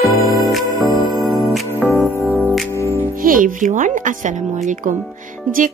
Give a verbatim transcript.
হে everyone, আসসালামু আলাইকুম। যে